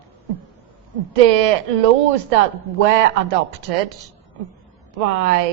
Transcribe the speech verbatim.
the laws that were adopted by